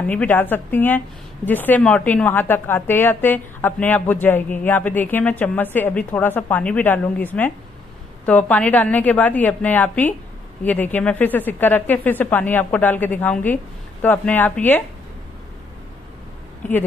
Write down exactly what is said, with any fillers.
पानी भी डाल सकती हैं, जिससे मोर्टीन वहां तक आते आते अपने आप बुझ जाएगी। यहाँ पे देखिए मैं चम्मच से अभी थोड़ा सा पानी भी डालूंगी इसमें। तो पानी डालने के बाद ये अपने आप ही, ये देखिए मैं फिर से सिक्का रख के फिर से पानी आपको डाल के दिखाऊंगी, तो अपने आप ये ये